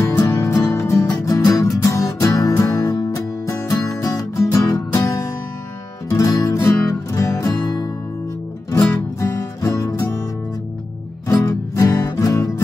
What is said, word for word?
(no speech)